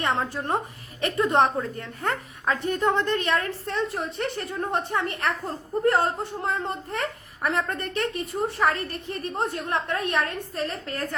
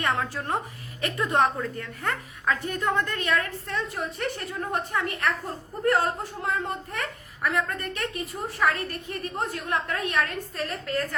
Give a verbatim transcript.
আমার জন্য একটু দোয়া করে দিন, হ্যাঁ। আর যেহেতু আমাদের ইয়ার এন্ড সেল চলছে সেজন্য হচ্ছে আমি এখন খুবই অল্প সময়ের মধ্যে আমি আপনাদেরকে কিছু শাড়ি দেখিয়ে দিব যেগুলো আপনারা ইয়ার এন্ড সেলে পেয়ে যাবেন।